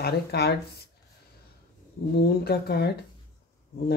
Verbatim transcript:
सारे cards, moon का card,